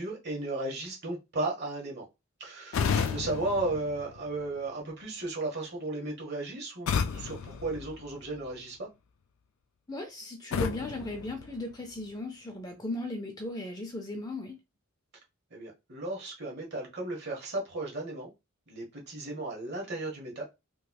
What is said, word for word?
et ne réagissent donc pas à un aimant. Tu veux savoir, heu heu, un peu plus sur la façon dont les métaux réagissent ou sur pourquoi les autres objets ne réagissent pas? Ouais, si tu veux bien, j'aimerais bien plus de précisions sur bah, comment les métaux réagissent aux aimants, oui. Eh bien, lorsque un métal comme le fer s'approche d'un aimant, les petits aimants à l'intérieur du métal